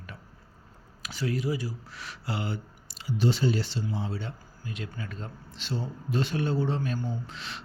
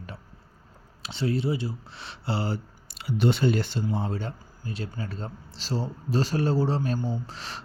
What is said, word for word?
So ఈరోజు దోశలు చేస్తుంది మా ఆవిడ మీరు చెప్పినట్టుగా. సో దోశల్లో కూడా మేము